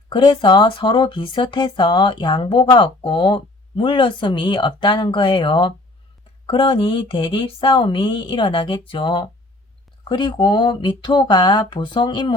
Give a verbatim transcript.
그래서 서로 비슷해서 양보가 없고 물러섬이 없다는 거예요. 그러니 대립 싸움이 일어나겠죠. 그리고 미토가 부성 인물